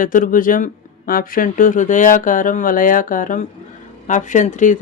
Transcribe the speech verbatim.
చతుర్భుజం, option two హృదయాకారం వలయాకారం, option three